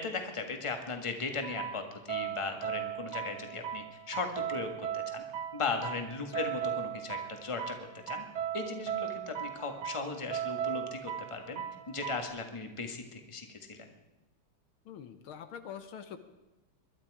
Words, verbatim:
এতে দেখা যাবে যে আপনার যে ডেটা নেয়ার পদ্ধতি বা ধরেন কোন জায়গায় যদি আপনি শর্ত প্রয়োগ করতে চান বা ধরেন লুপের মতো কোনো কিছু একটা চর্চা করতে চান, এই জিনিসগুলো কিন্তু আপনি খব সহজে আসলে উপলব্ধি করতে পারবেন, যেটা আসলে আপনি বেসিক থেকে শিখেছিলেন। হুম, তো আপনার কথা শুনে আসলে